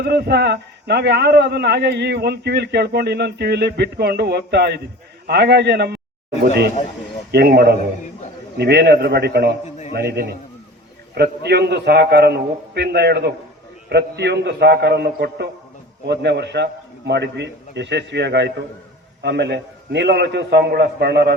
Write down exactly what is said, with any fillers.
ಆದರೂ ಸಹ ನಾವು ಯಾರು ಅದನ್ನ ಹಾಗೆ ಈ ಒಂದು ಕಿವಿಲಿ ಕೇಳ್ಕೊಂಡು ಇನ್ನೊಂದು ಕಿವಿಲಿ ಬಿಟ್ಕೊಂಡು ಹೋಗ್ತಾ ಇದೀವಿ. ಹಾಗಾಗಿ ನಮ್ಮ ಬುದ್ಧಿ ಹೆಂಗ್ ಮಾಡೋದು, ನೀವೇನೇ ಹೆದರಬೇಡಿ ಕಣೋ, ನಾನಿದ್ದೀನಿ. ಪ್ರತಿಯೊಂದು ಸಹಕಾರನು ಉಪ್ಪಿಂದ ಹಿಡಿದು ಪ್ರತಿಯೊಂದು ಸಹಕಾರವನ್ನು ಕೊಟ್ಟು ಹೋದನೇ ವರ್ಷ ಮಾಡಿದ್ವಿ, ಯಶಸ್ವಿಯಾಗಾಯಿತು. ಆಮೇಲೆ ನೀಲಾಲೋಚನ ಸ್ವಾಮಿಗಳ ಸ್ಮರಣಾರಾಧನೆ